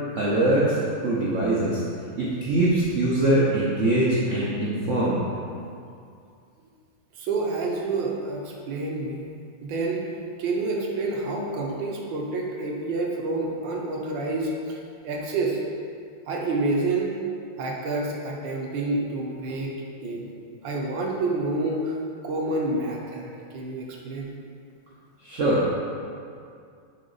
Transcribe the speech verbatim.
alerts to devices. It keeps user engaged and informed. So, as you uh, explained me, then can you explain how companies protect A P I from unauthorized access? I imagine hackers attempting to break in. I want to know common method. Can you explain? Sure.